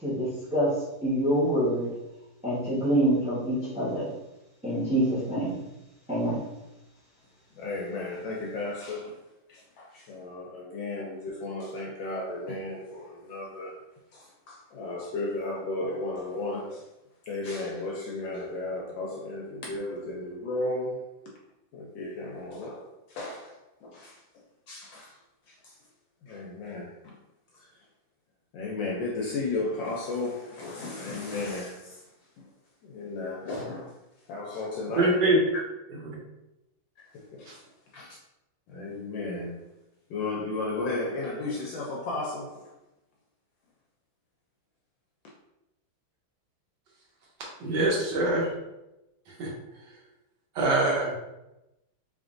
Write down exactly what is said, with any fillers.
to discuss your word and to glean from each other. In Jesus' name, amen. Amen. Thank you, Pastor. Uh, again, we just want to thank God, amen, for another uh, spiritual outlook one-on-one. Amen. Bless you, man of God. Apostle Andrew Gill is in the room. I'll give him on up. Amen. Amen. Good to see you, Apostle. Amen. In the house on tonight. Amen. You want, you want to go ahead and introduce yourself, Apostle? Yes, sir. uh,